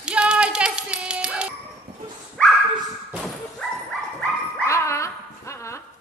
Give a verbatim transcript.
Yay, Bessie!